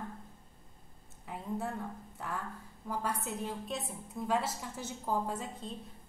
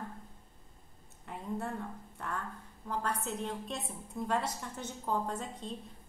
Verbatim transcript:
Ainda não, tá? Uma parceria, porque assim, tem várias cartas de copas aqui,